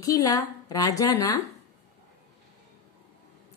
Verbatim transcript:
મિથિલા રાજાના